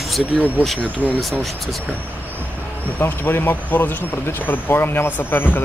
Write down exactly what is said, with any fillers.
Всеки има отбор ще е трудно, не само ще ЦСКА. Но там ще бъде малко по-различно, преди че предполагам няма съперника.